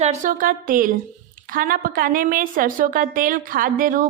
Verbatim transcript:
सरसों का तेल। खाना पकाने में सरसों का तेल खाद्य रूप